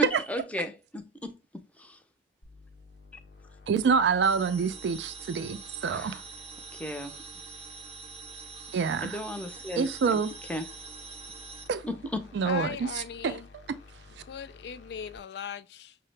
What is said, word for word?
Okay. He's not allowed on this stage today, so Okay. yeah. I don't want to say anything. Iflo, Okay. no Hi, worries. Arnie. Good evening, Olaj.